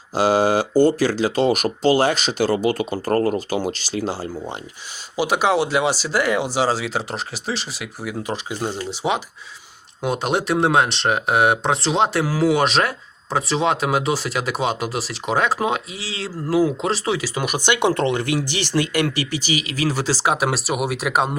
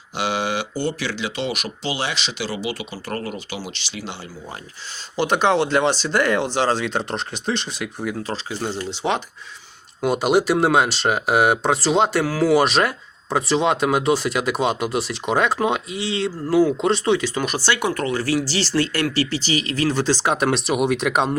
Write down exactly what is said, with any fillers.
е, опір для того, щоб полегшити роботу контролеру, в тому числі на гальмуванні. Отака от для вас ідея. От зараз вітер трошки стишився, відповідно, трошки знизили свати. От, але тим не менше, е, працювати може, працюватиме досить адекватно, досить коректно і, ну, користуйтесь, тому що цей контролер, він дійсний ем пі пі ті, він витискатиме з цього вітряка